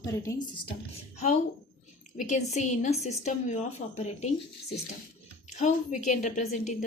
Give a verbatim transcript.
operating system. How we can see in a system view of operating system. How we can represent in the